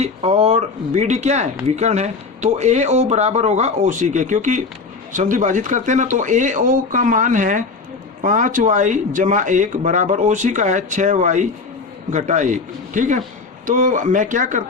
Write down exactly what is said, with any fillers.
और B D क्या है, विकर्ण है, तो ए ओ बराबर होगा ओ सी के, क्योंकि समझी विभाजित करते हैं ना, तो ए ओ का मान है पाँच वाई जमा एक बराबर ओ सी का है छः वाई घटा एक। ठीक है, तो मैं क्या करता